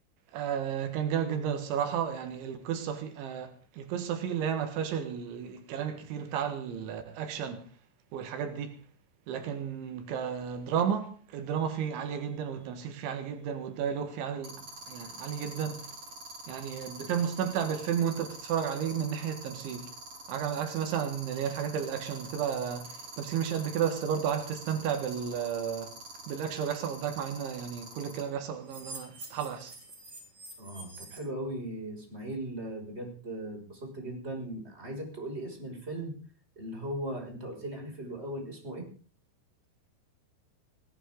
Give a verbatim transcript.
آه كان جامد جدا الصراحة. يعني القصة فيه آه القصة فيه اللي هي ما فيهاش الكلام الكتير بتاع الأكشن والحاجات دي. لكن كدراما، الدراما فيه عالية جدا، والتمثيل فيه عالي جدا، والدايلوج فيه عالي، يعني عالي جدا. يعني بتبقى مستمتع بالفيلم وانت بتتفرج عليه من ناحية التمثيل، على عكس مثلا اللي هي الحاجات الأكشن بتبقى تمثيل مش قد كده، بس برضه عارف تستمتع بال بالأكشن اللي بيحصل قدامك، مع ان يعني كل الكلام اللي بيحصل قدامك ده ما استحالة يحصل. اه طب حلو قوي اسماعيل، آه، بجد آه، اتبسطت جدا. عايزك تقول لي اسم الفيلم اللي هو انت قلت لي عليه في الاول، اسمه ايه؟